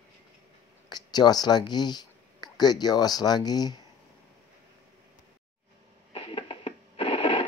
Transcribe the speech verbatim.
Jos lagi, ke jos lagi.